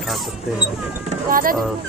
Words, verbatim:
खा सकते हैं। और